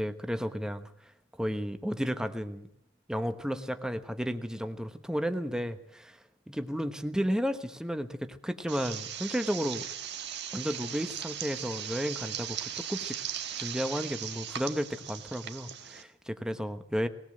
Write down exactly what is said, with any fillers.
예, 그래서 그냥 거의 어디를 가든 영어 플러스 약간의 바디랭귀지 정도로 소통을 했는데 이게 물론 준비를 해갈 수 있으면 되게 좋겠지만 현실적으로 완전 노베이스 상태에서 여행 간다고 그 조금씩 준비하고 하는 게 너무 부담될 때가 많더라고요. 이제 그래서 여행